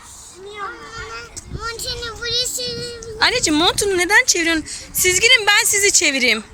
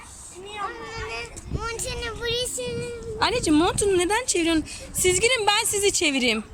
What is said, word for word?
Montunu buraya çeviriyorum. Anneciğim montunu neden çeviriyorsun? Siz gidin, ben sizi çevireyim.